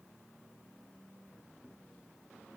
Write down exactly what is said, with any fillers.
(no speech)